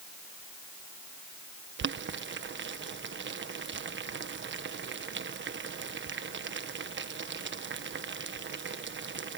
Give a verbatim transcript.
(no speech)